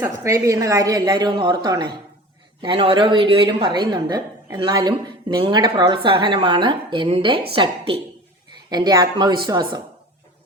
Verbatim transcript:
Subscribe ചെയ്യുന്ന കാര്യം എല്ലാവരും ഒന്ന് ഓർത്തോണേ. ഞാൻ ഓരോ വീഡിയോയിലും പറയുന്നുണ്ട്. എന്നാലും നിങ്ങളുടെ പ്രോത്സാഹനമാണ് എൻ്റെ ശക്തി, എൻ്റെ ആത്മവിശ്വാസം.